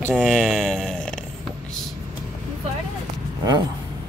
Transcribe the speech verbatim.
Thanks. You farted? Oh.